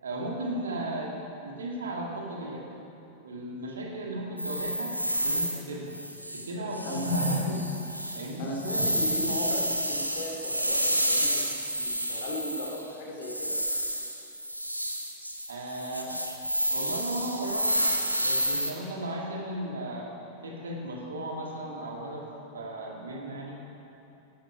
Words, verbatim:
آه، وممكن آه، بتمشي على الطرق ديت. المشاكل اللي ممكن تواجهها لازم تكتبها، تكتبها وتحلها. فاهمني؟ انا سمعت ان في مواقع بتدي لينكات وحاجات للبرنامج التخطيط، هل جربت حاجه زي كده؟ آه والله هو انا ما جربتش، بس انت مثلا لو عايز تعمل آه، فكرة مشروع مثلا او هدف آه، مهنة يعني،